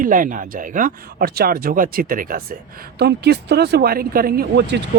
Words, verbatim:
Line आ जाएगा और charge होगा अच्छी तरीक़ा से। तो हम किस तरह से वायरिंग करेंगे वो चीज़ को